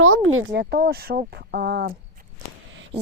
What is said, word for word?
роблю для того, щоб а,